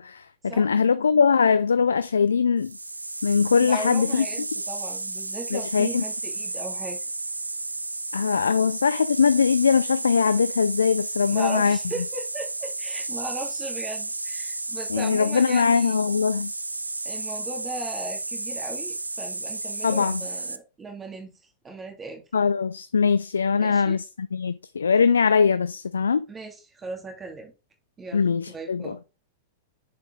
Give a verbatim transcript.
لكن صح. اهلكم هيفضلوا بقى شايلين من كل حد معظمهم فيكم. هينسوا طبعا، بالذات لو مش في هي مد ايد او حاجة. ه- هو الصراحة حتة مد الايد دي انا مش عارفة هي عدتها ازاي، بس ربنا معاها. معرفش معرفش بجد. بس يعني عموما ربنا معاها يعني والله. الموضوع ده كبير قوي، فنبقى نكمله طبعا لما لما ننزل لما نتقابل. خلاص ماشي، وانا ماشي مستنياكي ورني عليا بس. تمام ماشي خلاص، هكلمك. يلا ماشي باي باي. باي.